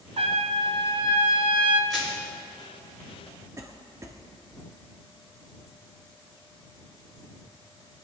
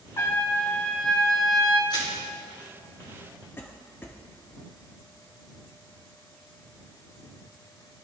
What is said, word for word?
(no speech)